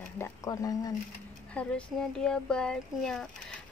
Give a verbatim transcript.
Nggak konangan, harusnya dia banyak.